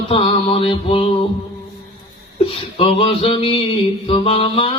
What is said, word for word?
মনে পড়ল। ওগো স্বামী, তোমার মা